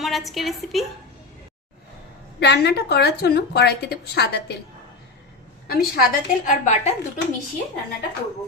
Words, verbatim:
আমার আজকের রেসিপি। রান্নাটা করার জন্য কড়াইতে দেব সাদা তেল। আমি সাদা তেল আর বাটার দুটো মিশিয়ে রান্নাটা করব।